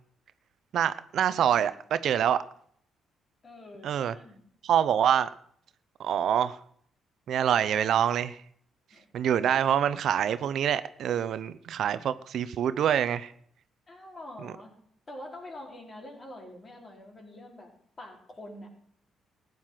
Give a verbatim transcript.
หน้าหน้าซอยอ่ะก็เจอแล้วอ่ะเออเออพ่อบอกว่าอ๋อไม่อร่อยอย่าไปลองเลยมันอยู่ได้เพราะมันขายพวกนี้แหละเออมันขายพวกซีฟู้ดด้วยไงอ้าวเหรออืมแต่ว่าต้องไปลองเองนะเรื่องอร่อยหรือไม่อร่อยมันเป็นเรื่องแบบปากคนน่ะ